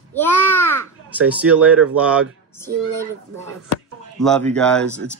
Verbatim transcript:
Yeah. Say see you later, vlog. See you later, vlog. Love you guys. It's